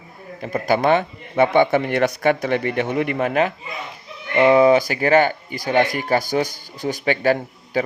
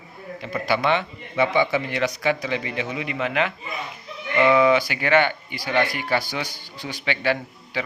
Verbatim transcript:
Yang pertama, Bapak akan menjelaskan terlebih dahulu di mana uh, segera isolasi kasus suspek dan